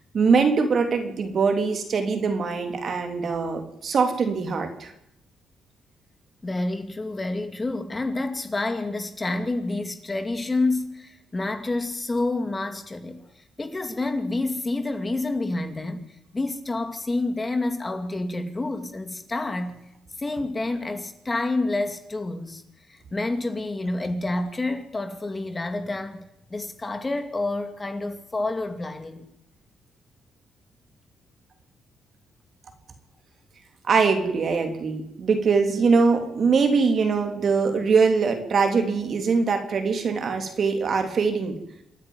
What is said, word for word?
meant to protect the body, steady the mind, and uh, soften the heart. Very true, very true. And that's why understanding these traditions matters so much today. Because when we see the reason behind them, we stop seeing them as outdated rules and start seeing them as timeless tools meant to be, you know, adapted thoughtfully rather than discarded or kind of followed blindly. I agree, I agree. Because, you know, maybe, you know, the real tragedy isn't that tradition are, fa- are fading,